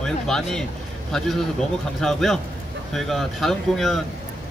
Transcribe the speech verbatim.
이렇게 많이 봐주셔서 너무 감사하고요. 저희가 다음 공연